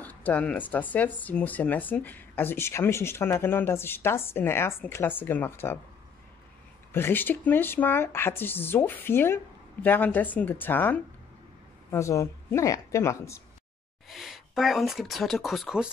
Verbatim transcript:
dann ist das jetzt. Sie muss hier messen. Also ich kann mich nicht daran erinnern, dass ich das in der ersten Klasse gemacht habe. Berichtigt mich mal, hat sich so viel währenddessen getan? Also, naja, wir machen's. Bei uns gibt es heute Couscous.